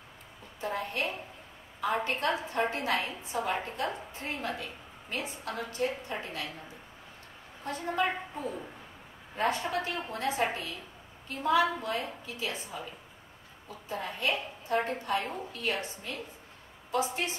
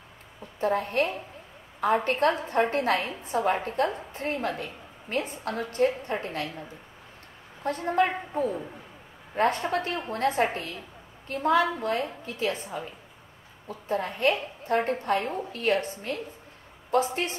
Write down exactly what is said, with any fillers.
उत्तर आहे article thirty nine sub article three मध्ये, means अनुच्छेद थर्टी नाइन मध्ये. क्वेश्चन नंबर टू, राष्ट्रपती होण्यासाठी किमान वय किती असावे? उत्तर आहे थर्टी फाइव इयर्स मीन्स पस्तीस